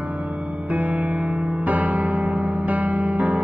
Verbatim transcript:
(no speech)